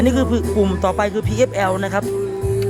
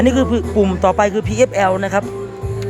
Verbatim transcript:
อันนี้คือปุ่มต่อไปคือ พี เอฟ แอล นะครับ